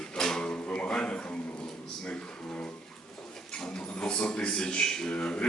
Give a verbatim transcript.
вимагання там з них двісті тисяч гривень.